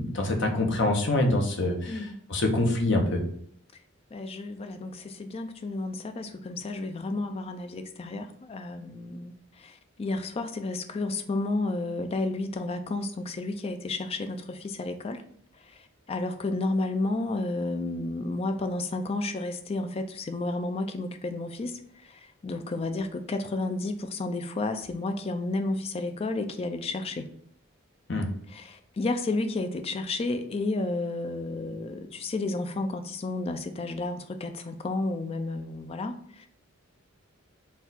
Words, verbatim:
dans cette incompréhension et dans ce Mmh. dans ce conflit un peu. Bah, je voilà, donc c'est c'est bien que tu me demandes ça parce que comme ça, je vais vraiment avoir un avis extérieur. Hem, hier soir, c'est parce qu'en ce moment, heu, là, lui est en vacances, donc c'est lui qui a été chercher notre fils à l'école. Alors que normalement, hem, moi, pendant cinq ans, je suis restée en fait, c'est moi vraiment moi qui m'occupais de mon fils. Donc on va dire que quatre-vingt-dix des fois, c'est moi qui emmenais mon fils à l'école et qui allais le chercher. Mmh. Hier, c'est lui qui a été le chercher et heu, tu sais, les enfants quand ils sont à cet âge-là, entre quatre cinq ans ou même, heu, voilà,